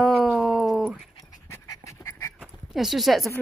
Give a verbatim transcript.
Oh, jeg synes altså